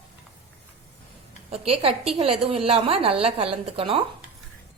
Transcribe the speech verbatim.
Okay, கட்டிகள் எதுவும் இல்லாம நல்லா கலந்துக்கணும்.